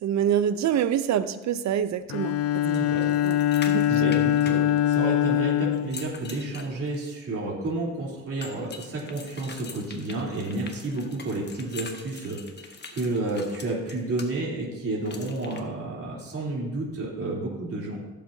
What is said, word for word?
Une manière de dire, mais oui, c'est un petit peu ça, exactement. C'est vrai que ça aurait été un véritable plaisir que d'échanger sur comment construire, heu, sa confiance au quotidien et merci beaucoup pour les petites astuces, heu, que, heu, tu as pu donner et qui aideront, heu, sans nul doute, heu, beaucoup de gens.